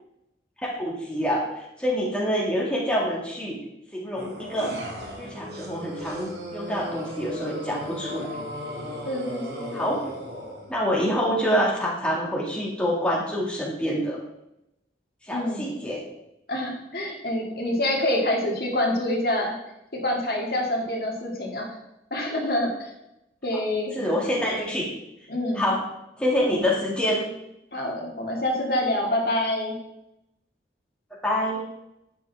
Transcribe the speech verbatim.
太普及了，所以你真的有一天叫我们去形容一个日常生活很常用到的东西，有时候也讲不出来。嗯，好，那我以后就要常常回去多关注身边的小细嗯节。嗯，你现在可以开始去关注一下，去观察一下身边的事情啊。给，是我现在就去。嗯，好，谢谢你的时间，好的，我们下次再聊，拜拜。拜拜。